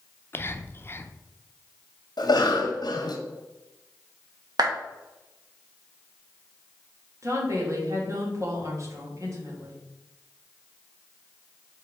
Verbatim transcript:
John Bailey had known Paul Armstrong intimately.